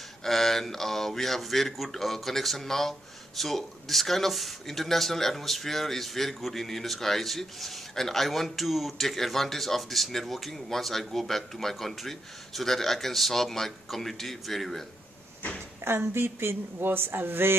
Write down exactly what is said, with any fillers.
and uh, we have very good uh, connection now. So this kind of international atmosphere is very good in UNESCO I H E, and I want to take advantage of this networking once I go back to my country so that I can serve my community very well. And Bipin was a very